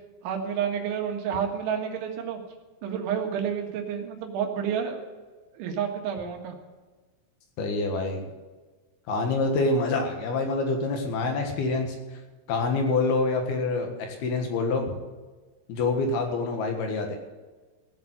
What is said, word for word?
हाथ मिलाने के लिए, उनसे हाथ मिलाने के लिए चलो तो फिर भाई वो गले मिलते थे। मतलब बहुत बढ़िया हिसाब किताब है वहाँ का। सही है भाई, कहानी बोलते मजा आ गया भाई। मतलब जो तूने सुनाया ना एक्सपीरियंस, कहानी बोल लो या फिर एक्सपीरियंस बोल लो, जो भी था दोनों भाई बढ़िया थे।